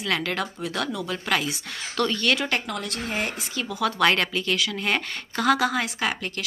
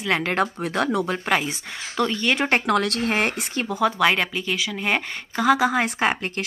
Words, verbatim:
Landed up with a Nobel prize. तो ये जो टेक्नोलॉजी है इसकी बहुत वाइड एप्लीकेशन है। कहाँ कहाँ इसका एप्लीकेशन